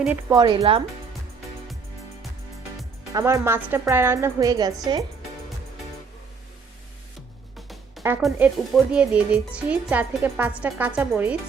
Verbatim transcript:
Minute পর এলাম। আমার মাছটা প্রায় রান্না হয়ে গেছে। এখন এর উপর দিয়ে দিয়ে দিচ্ছি চার থেকে পাঁচটা কাঁচামরিচ।